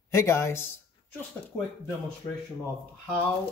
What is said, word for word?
Hey guys, just a quick demonstration of how